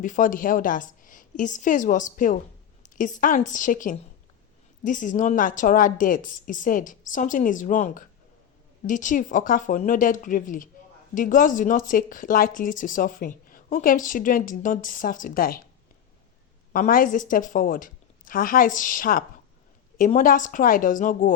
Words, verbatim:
before the elders. His face was pale, his hands shaking. "This is not natural death," he said. "Something is wrong." The chief, Okafor, nodded gravely. "The gods do not take lightly to suffering. Nkem's children did not deserve to die." Mama Eze stepped forward, her eyes sharp. A mother's cry does not go